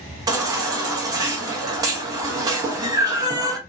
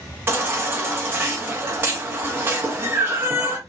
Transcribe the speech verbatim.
(no speech)